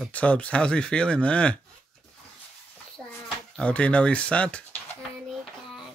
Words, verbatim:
But Tubbs, how's he feeling there? Sad. How do you know he's sad?